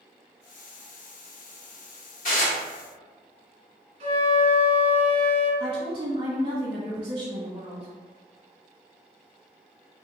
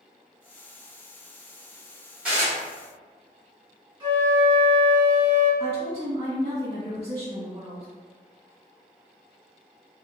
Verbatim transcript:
I told him I knew nothing of your position in the world.